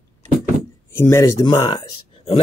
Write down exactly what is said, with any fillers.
He met his demise.